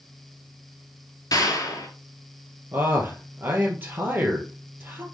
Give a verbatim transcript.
Ah, I am tired.